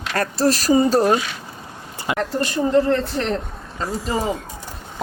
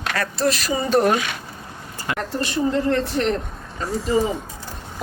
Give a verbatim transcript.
এত সুন্দর এত সুন্দর হয়েছে, আমি তো